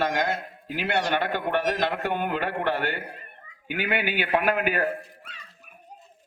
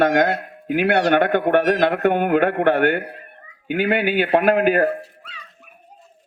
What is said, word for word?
இனிமே அது நடக்கக்கூடாது, நடக்கவும் விடக்கூடாது. இனிமே நீங்க பண்ண வேண்டிய